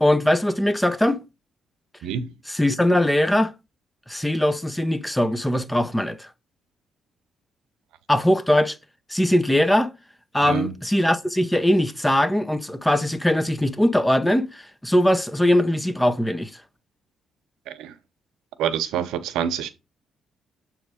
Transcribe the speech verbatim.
Und weißt du, was die mir gesagt haben? Wie? Sie sind ein Lehrer, sie lassen sich nichts sagen, sowas braucht man nicht. Auf Hochdeutsch, Sie sind Lehrer, Ja. ähm, Sie lassen sich ja eh nichts sagen und quasi Sie können sich nicht unterordnen. Sowas, so jemanden wie Sie brauchen wir nicht. Okay. Aber das war vor zwanzig.